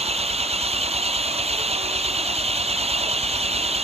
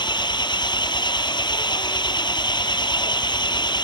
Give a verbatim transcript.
(no speech)